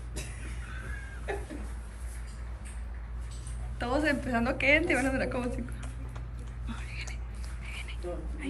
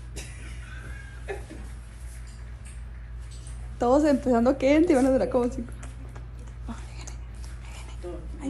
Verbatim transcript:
Todos empezando que y van a durar como cinco.